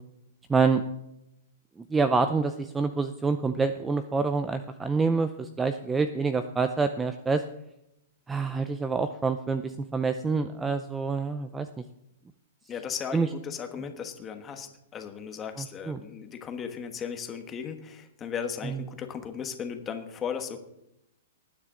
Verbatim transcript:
Ich meine, die Erwartung, dass ich so eine Position komplett ohne Forderung einfach annehme, fürs gleiche Geld, weniger Freizeit, mehr Stress, ah, halte ich aber auch schon für ein bisschen vermessen. Also, ja, weiß nicht. Ja, das ist ja ein Fühle mich gutes Argument, das du dann hast. Also, wenn du ja, sagst, stimmt. ähm, die kommen dir finanziell nicht so entgegen, dann wäre das eigentlich ein Mhm. guter Kompromiss, wenn du dann forderst: